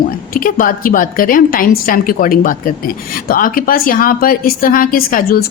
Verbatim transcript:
है, ठीक है। बाद की बात करें हम, टाइम स्टैम्प के अकॉर्डिंग बात करते हैं। तो आपके पास यहाँ पर इस तरह के स्केड्यूल्स